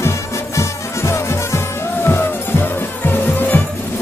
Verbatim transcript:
(no speech)